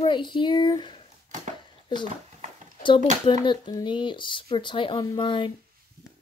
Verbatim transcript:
Right here is a double bend at the knee, super tight on mine.